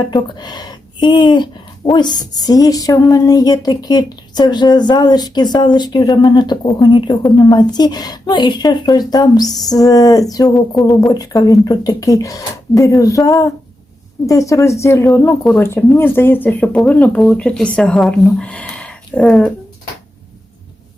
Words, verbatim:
І ось ці ще в мене є такі, це вже залишки, залишки, вже в мене такого нічого немає. Ці, ну і ще щось дам з цього колобочка, він тут такий бірюза, десь розділю. Ну, коротше, мені здається, що повинно получитися гарно.